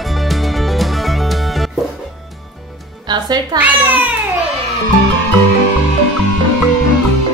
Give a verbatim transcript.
Acertaram!